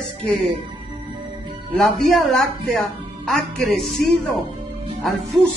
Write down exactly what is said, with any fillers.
es que la Vía Láctea ha crecido al fusil.